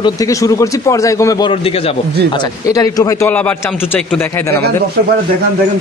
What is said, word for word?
ছোট থেকে শুরু করছি, পর্যায়ক্রমে বড়র দিকে যাব। আচ্ছা, এটার একটু ভাই তলা বা চামচুচা একটু দেখাই দেন আমাদের।